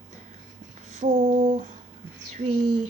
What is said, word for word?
four, three,